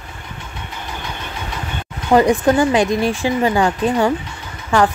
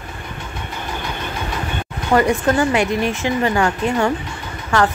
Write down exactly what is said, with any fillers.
और इसको ना मैरिनेशन बना के हम हाफ